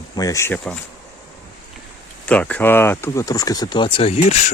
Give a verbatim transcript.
моя щепа. Так, а тут трошки ситуація гірша.